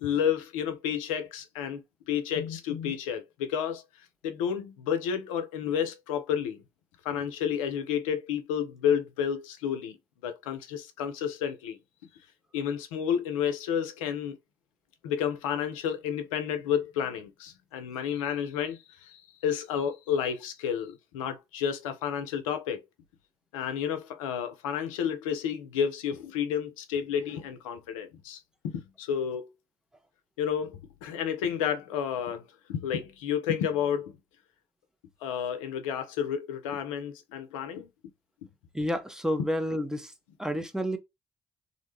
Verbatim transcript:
live, you know, paychecks and paychecks to paycheck because they don't budget or invest properly. Financially educated people build wealth slowly but consist- consistently. Even small investors can become financial independent with plannings, and money management is a life skill, not just a financial topic. And you know, f- uh, financial literacy gives you freedom, stability, and confidence. So you know, anything that uh, like you think about uh, in regards to re- retirements and planning? Yeah, so well, this additionally